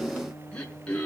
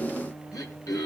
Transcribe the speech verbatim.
(no speech)